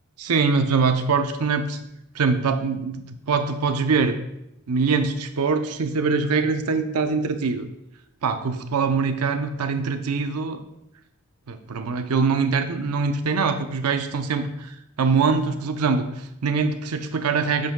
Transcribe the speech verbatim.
Sim, mas por exemplo, há desportos que não é. preci- Por exemplo, tá- tu pode- tu podes ver milhares de desportos sem saber as regras e estás, estás entretido. Pá, com o futebol americano, estar entretido, pá, por amor, aquilo não, inter, não entretém nada, porque os gajos estão sempre a montes. Por exemplo, ninguém te precisa de explicar a regra